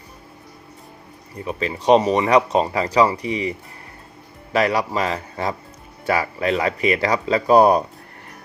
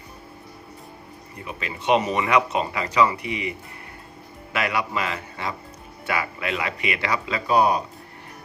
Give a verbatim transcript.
นี่ก็เป็นข้อมูลนะครับของทางช่องที่ได้รับมานะครับจากหลายๆเพจนะครับแล้วก็